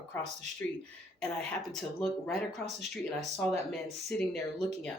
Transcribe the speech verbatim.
across the street, and I happened to look right across the street, and I saw that man sitting there looking at